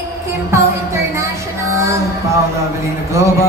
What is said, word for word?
Kim Pao International. Paula Avelino Global.